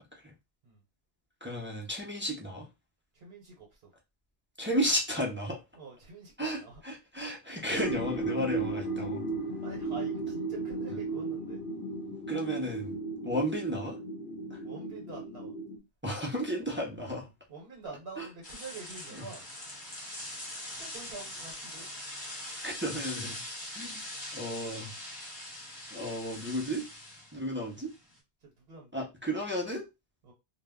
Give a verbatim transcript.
아, 그래? 응. 그러면은 최민식 나와? 최민식 없어. 최민식도 안 나와? 어, 최민식도 안 나와. 그런 영화가 느와르 영화가 있다고. 아니, 아 이거 진짜 큰 세계 그었는데. 그러면은 원빈 나와? 원빈도 안 나와. 원빈도 안 나와. 원빈도 안 나오는데 큰 세계 그은 영화. 어떤 사람 같은데? 그러면은 어, 어 누구지? 누구 나오지? 누구 나오지? 아 그러면은